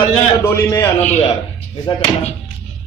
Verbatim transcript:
डोली में आना तो यार ऐसा करना।